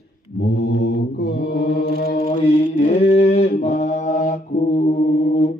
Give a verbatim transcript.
Mwokozi neema kuu